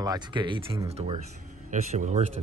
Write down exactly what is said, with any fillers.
Like two K eighteen was the worst. That shit was worse than